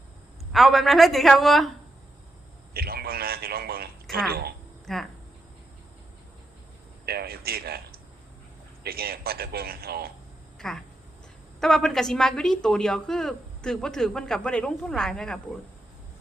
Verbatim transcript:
เอาแบบนั้นเลยสิครับว่าสิลองเบิ่งนะสิลองเบิ่งค่ะค่ะแต่เอฟทีน่ะเด็กเนี่ยก็จะเบิ่งเอาค่ะแต่ว่าเพิ่นก็สิมักอยู่ที่ตัวเดียวคือถือบ่ถือเพิ่นก็บ่ได้ลงทุนหลายแม่ค่ะปู่